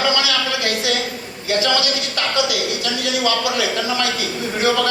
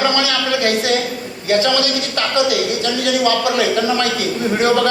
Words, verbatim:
प्रमाणे आपल्याला घ्यायचंय, याच्यामध्ये किती ताकद आहे हे ज्यांनी ज्यांनी वापरलंय त्यांना माहिती. तुम्ही व्हिडिओ बघा.